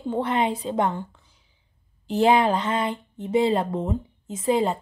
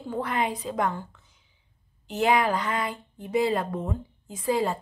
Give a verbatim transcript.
mũ hai sẽ bằng ý A là hai, ý B là bốn, ý C là